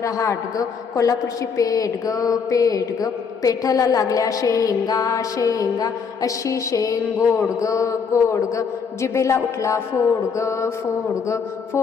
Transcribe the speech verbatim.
हाट ग कोल्हापूरची पेठ ग पेठ ग पेठाला लागल्या शेंगा शेंगा अशी शेंग गोड ग गोड ग जिभेला उठला फोड ग फोड ग फोड